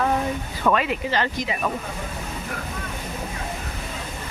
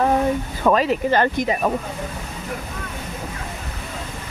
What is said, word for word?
Heute, heute,